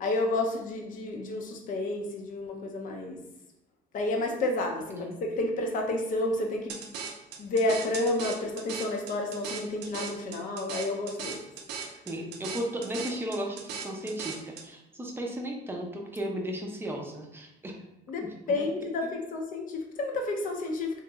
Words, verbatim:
Aí eu gosto de, de, de um suspense, de uma coisa mais... Daí é mais pesado, assim, você tem que prestar atenção, você tem que ver a trama, prestar atenção na história, senão você não entende nada no final, aí eu gosto disso. Sim, eu curto, desse estilo eu gosto de ficção científica. Suspense nem tanto, porque me deixa ansiosa. Depende da ficção científica. Tem muita ficção científica